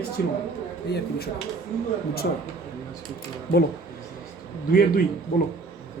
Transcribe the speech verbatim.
ছিল এই আর কি বিষয় বুঝছো বলো দুই এর দুই বলো